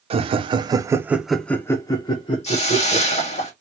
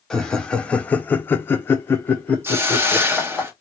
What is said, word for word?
(no speech)